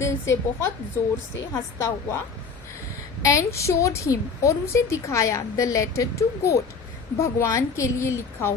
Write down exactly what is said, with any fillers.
दिल से बहुत जोर से हंसता हुआ। एंड शोड हिम, और उसे दिखाया द लेटर टू गोट, भगवान के लिए लिखा